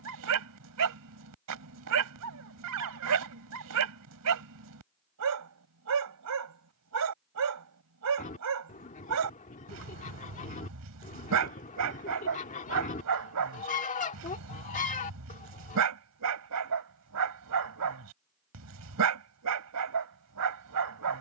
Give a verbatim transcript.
(no speech)